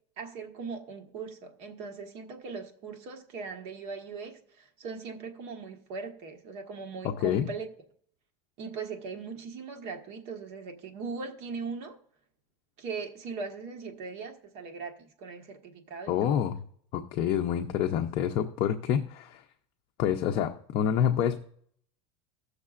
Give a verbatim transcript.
hacer como un curso. Entonces siento que los cursos que dan de U I U X son siempre como muy fuertes, o sea, como muy Ok, completos. Y pues sé que hay muchísimos gratuitos, o sea, sé que Google tiene uno que si lo haces en siete días te sale gratis con el certificado y todo. oh, ok, es muy interesante eso porque, pues, o sea, uno no se puede